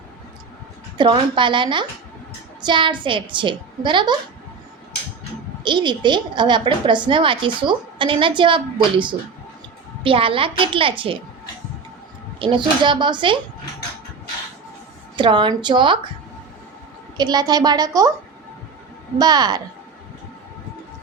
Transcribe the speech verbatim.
ત્રણ પાલાના ચાર સેટ છે, બરાબર. એ રીતે હવે આપણે પ્રશ્ન વાંચીશું અને એના જવાબ બોલીશું. પ્યાલા કેટલા છે? એનો શું જવાબ આવશે? ત્રણ ચોક કેટલા થાય બાળકો? બાર.